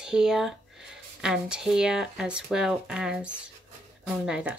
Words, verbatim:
here and here, as well as, oh no, that's